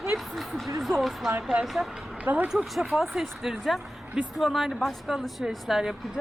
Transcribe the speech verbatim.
Hepsi sürpriz olsun arkadaşlar. Daha çok Şafak'ı seçtireceğim. Biz Tuvanay'la başka alışverişler yapacağız.